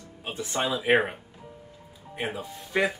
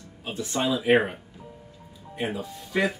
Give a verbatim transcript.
of the silent era. And the fifth